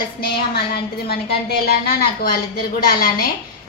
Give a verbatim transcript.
స్నేహం అలాంటిది, మనకంటే ఎలానో నాకు వాళ్ళిద్దరు కూడా అలానే.